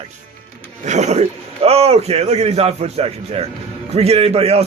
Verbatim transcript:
Okay, look at these on foot sections here. Can we get anybody else